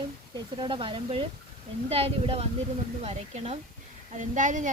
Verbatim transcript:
ചേച്ചിയോടെ വരുമ്പോൾ എന്തായാലും ഇവിടെ വന്നിരുന്നൊന്ന് വരയ്ക്കണം. അതെന്തായാലും ഞാൻ